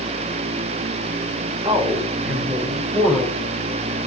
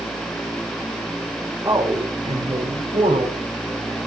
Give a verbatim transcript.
How in the world?